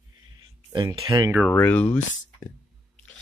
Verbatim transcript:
and kangaroos